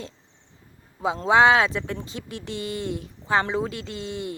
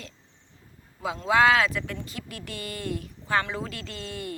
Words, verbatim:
หวังว่าจะเป็นคลิปดีๆความรู้ดีๆ